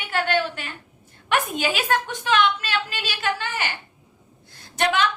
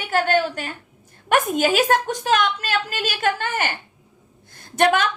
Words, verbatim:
कर रहे होते हैं। बस यही सब कुछ तो आपने अपने लिए करना है। जब आप